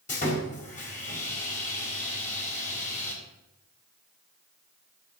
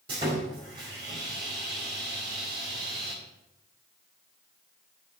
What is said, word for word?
(no speech)